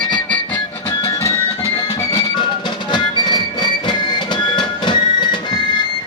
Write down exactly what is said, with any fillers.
(no speech)